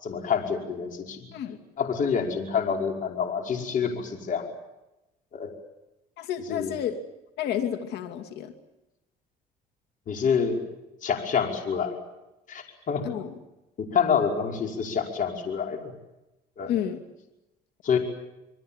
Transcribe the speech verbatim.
怎么看见这件事情。嗯，它不是眼前看到就是看到吧？其实其实不是这样。对。但是那是那人是怎么看到东西的？你是想象出来的。嗯。你看到的东西是想象出来的。嗯。所以